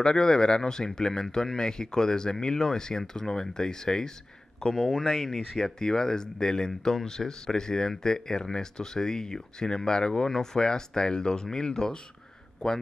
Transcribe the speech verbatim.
El horario de verano se implementó en México desde mil novecientos noventa y seis como una iniciativa del entonces presidente Ernesto Zedillo. Sin embargo, no fue hasta el dos mil dos